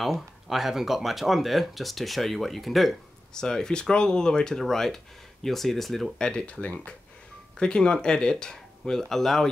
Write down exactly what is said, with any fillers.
Now, I haven't got much on there just to show you what you can do. So if you scroll all the way to the right, you'll see this little edit link. Clicking on edit will allow